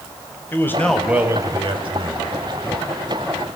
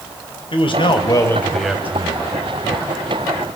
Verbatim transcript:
It was now well into the afternoon.